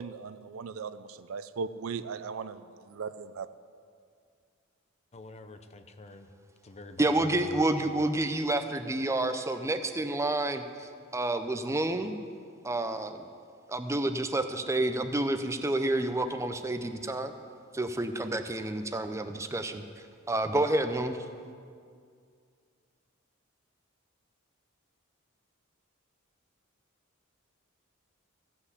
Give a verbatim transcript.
on one of the other Muslims. I spoke way, I, I want to let you have. Oh, whenever it's my turn. It's a very yeah, we'll get, we'll get, we'll get you after D R. So next in line uh, was Loon. Uh, Abdullah just left the stage. Abdullah, if you're still here, you're welcome on the stage anytime. Feel free to come back in anytime we have a discussion. Uh, go ahead, Loon.